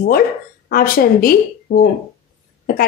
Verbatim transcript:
volt. Option D, ohm. The